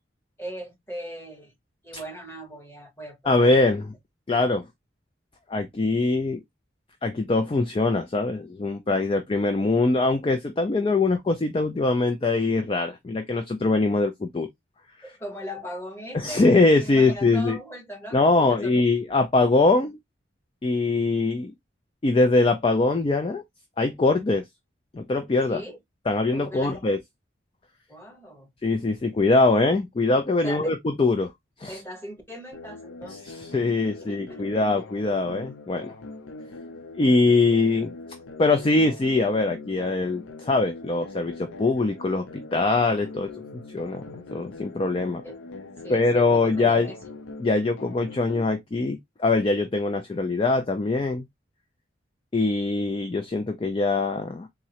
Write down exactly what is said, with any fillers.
Este, y bueno, nada, voy a, voy a A poner. ver, claro, aquí, aquí todo funciona, ¿sabes? Es un país del primer mundo, aunque se están viendo algunas cositas últimamente ahí raras. Mira que nosotros venimos del futuro. Como el apagón este, que Sí, se sí, imaginó sí, sí. todo vuelto, ¿no? No, Eso fue. y apagón y, y desde el apagón, Diana, hay cortes. No te lo pierdas. ¿Sí? Están habiendo Como que la... cortes. Wow. Sí, sí, sí, cuidado, ¿eh? Cuidado que O sea, venimos del te, futuro. te estás sintiendo en casa entonces. Sí, sí, cuidado, cuidado, ¿eh? Bueno. Y, pero sí, sí, a ver, aquí, el, ¿sabes? Los servicios públicos, los hospitales, todo eso funciona, eso sin problema. Sí, sí, aquí Pero estamos ya, en eso. ya yo con ocho años aquí, a ver, ya yo tengo nacionalidad también y yo siento que ya